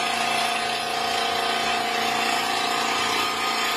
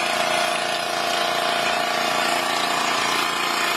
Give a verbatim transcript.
(no speech)